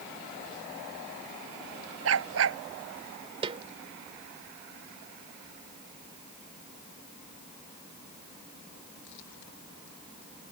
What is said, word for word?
(no speech)